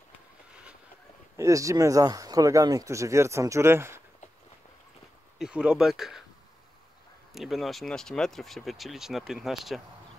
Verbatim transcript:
Jeździmy za kolegami, którzy wiercą dziury. Ich urobek niby na osiemnaście metrów się wiercili, czy na piętnaście.